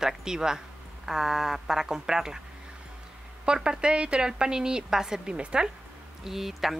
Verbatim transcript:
atractiva a, para comprarla. Por parte de Editorial Panini va a ser bimestral y también